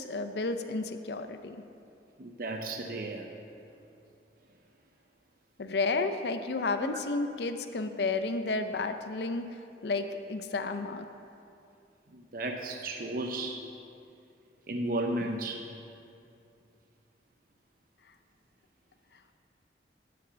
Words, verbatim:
uh, builds insecurity. That's rare. Rare, like you haven't seen kids comparing their battling like exam mark. That shows involvements.